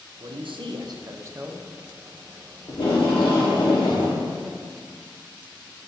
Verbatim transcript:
What do you see? asked Featherstone.